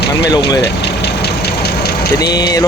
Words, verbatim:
มันไม่ลงเลยทีนี้